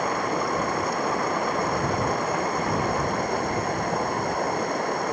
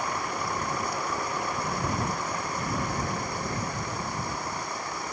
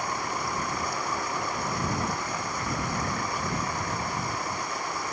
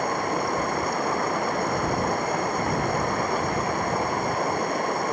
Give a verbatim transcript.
(no speech)